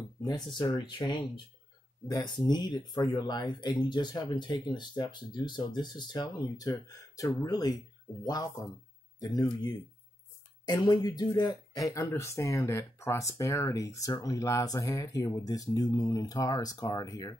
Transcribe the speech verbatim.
necessary change that's needed for your life, and you just haven't taken the steps to do so. This is telling you to, to really welcome the new you. And when you do that, I understand that prosperity certainly lies ahead here with this new moon and Taurus card here.